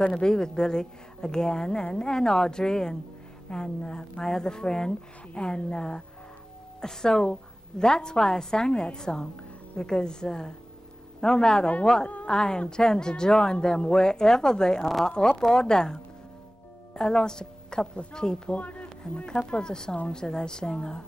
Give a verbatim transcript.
going to be with Billy again, and, and Audrey, and, and uh, my other friend. And uh, so that's why I sang that song, because uh, no matter what, I intend to join them wherever they are, up or down. I lost a couple of people, and a couple of the songs that I sing are